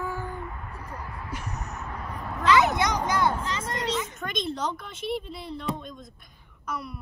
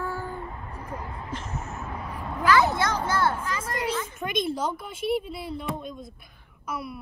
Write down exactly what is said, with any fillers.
I don't know. Sister's pretty loco. She didn't even know it was um.